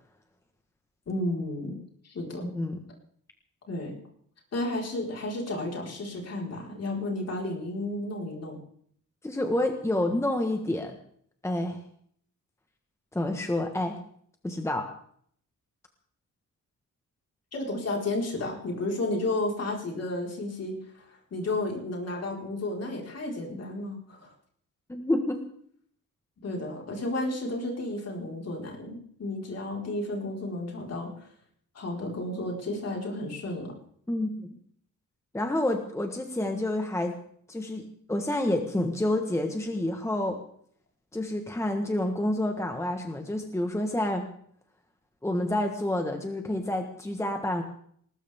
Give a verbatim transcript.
嗯，是的。嗯。对，那还是还是找一找试试看吧，要不你把领英弄一弄。就是我有弄一点，哎，怎么说？哎，不知道。这个东西要坚持的，你不是说你就发几个信息，你就能拿到工作，那也太简单了。对的，而且万事都是第一份工作难，你只要第一份工作能找到好的工作，接下来就很顺了。嗯。然后我我之前就还就是我现在也挺纠结，就是以后就是看这种工作岗位啊什么，就是比如说现在我们在做的就是可以在居家办